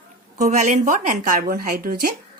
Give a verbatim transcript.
covalent bond and carbon hydrogen